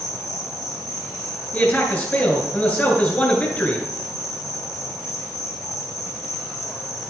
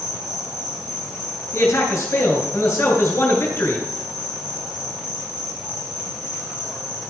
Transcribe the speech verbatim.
The attack has failed, and the South has won a victory.